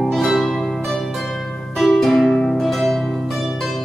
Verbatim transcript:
(no speech)